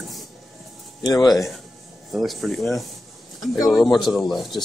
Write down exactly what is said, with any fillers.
Either way, that looks pretty well. I'm going a little more to the left. Just